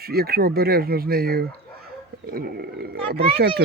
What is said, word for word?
Якщо обережно з нею обращатися,